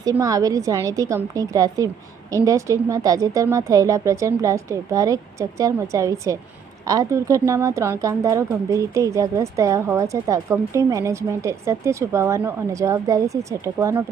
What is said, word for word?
વારાણસીમાં આવેલી જાણીતી કંપની ગ્રાસિમ ઇન્ડસ્ટ્રીઝમાં તાજેતરમાં થયેલા પ્રચંડ બ્લાસ્ટે ભારે ચકચાર મચાવી છે. આ દુર્ઘટનામાં ત્રણ કામદારો ગંભીર રીતે ઇજાગ્રસ્ત થયા હોવા છતાં કંપની મેનેજમેન્ટે સત્ય છુપાવવાનો અને જવાબદારીથી છટકવાનો